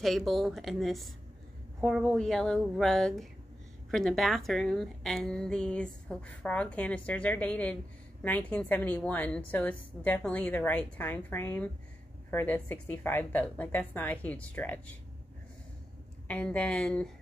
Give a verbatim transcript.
table and this horrible yellow rug from the bathroom, and these frog canisters. They're dated nineteen seventy-one, so it's definitely the right time frame for the sixty-five boat. Like, that's not a huge stretch. And then